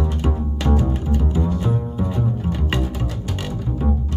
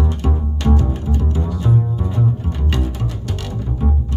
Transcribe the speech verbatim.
(no speech)